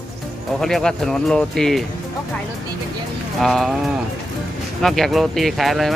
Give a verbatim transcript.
เขาเรียกว่าถนนโรตีเขาขายโรตีกันเยอะอ๋อนอกจากโรตีขายอะไรไหม